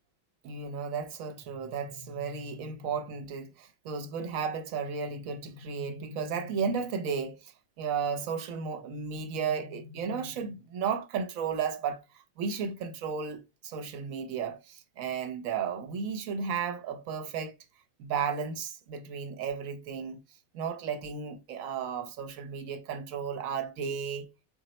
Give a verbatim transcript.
You know, that's so true. That's very important. It- Those good habits are really good to create because at the end of the day, uh, social mo- media, it, you know, should not control us, but we should control social media. And uh, we should have a perfect balance between everything, not letting uh, social media control our day,